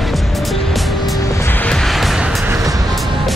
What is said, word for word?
(no speech)